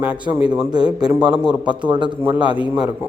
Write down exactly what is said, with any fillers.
Maximum இது வந்து பெரும்பாலும் ஒரு பத்து வருடத்துக்கு முன்னாடி அதிகமாக இருக்கும்.